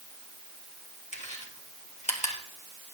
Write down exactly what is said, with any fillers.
(no speech)